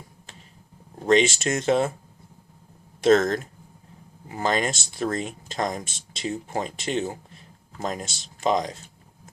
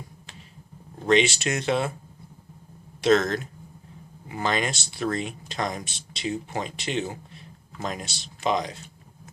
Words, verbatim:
raised to the third minus three times two point two minus five.